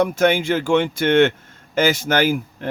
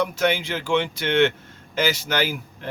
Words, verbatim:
Sometimes you're going to S nine.